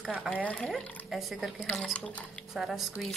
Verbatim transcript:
का आया है। ऐसे करके हम इसको सारा स्क्वीज